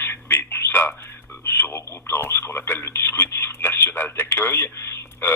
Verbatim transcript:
mais tout ça euh, se regroupe dans ce qu'on appelle le dispositif national d'accueil.